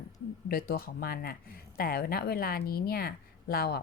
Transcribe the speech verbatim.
โดยตัวของมันอะแต่ณเวลานี้เนี่ยเราอะ